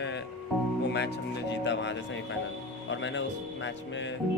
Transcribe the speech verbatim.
वो मैच हमने जीता वहाँ से सेमीफाइनल, और मैंने उस मैच में